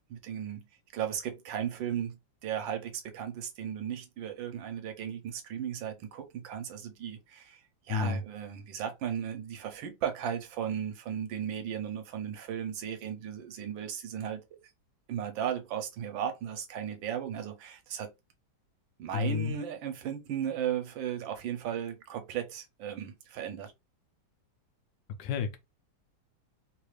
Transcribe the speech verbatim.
Mit den ich glaube, es gibt keinen Film, der halbwegs bekannt ist, den du nicht über irgendeine der gängigen Streaming-Seiten gucken kannst. Also die ja, Mhm. äh, wie sagt man, äh, die Verfügbarkeit von von den Medien und von den Filmen, Serien, die du se sehen willst, die sind halt immer da. Du brauchst nicht mehr warten, du hast keine Werbung. Also, das hat Mhm. mein Empfinden, äh, f äh, auf jeden Fall komplett, ähm, verändert. Okay.